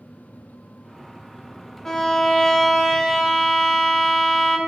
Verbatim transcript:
(no speech)